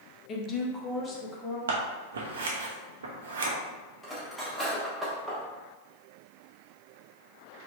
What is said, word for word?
In due course, the court